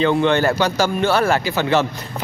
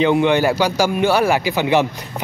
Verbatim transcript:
Nhiều người lại quan tâm nữa là cái phần gầm.